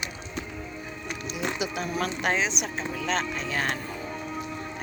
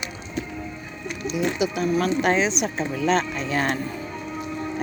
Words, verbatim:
Dito naman tayo sa kabila. Ayan.